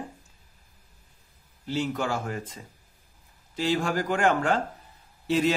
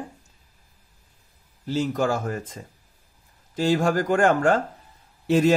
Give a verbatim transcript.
Link করা হয়েছে। তো এইভাবে করে আমরা এরিয়া